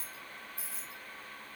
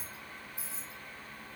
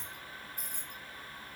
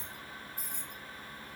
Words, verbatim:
(no speech)